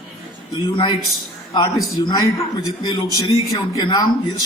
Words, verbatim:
तो unites, artist unite में जितने लोग शरीक हैं उनके नाम ये